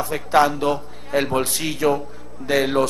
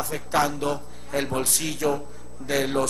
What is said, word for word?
afectando el bolsillo de los